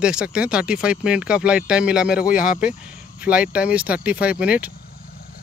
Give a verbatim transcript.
देख सकते हैं थर्टी फाइव मिनट का फ़्लाइट टाइम मिला मेरे को। यहाँ पे flight time is thirty five minute.